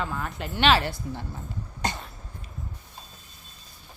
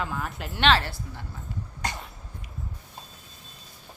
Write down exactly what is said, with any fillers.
ఆ మాటలన్నీ ఆడేస్తుంది అనమాట.